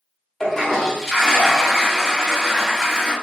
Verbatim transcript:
(no speech)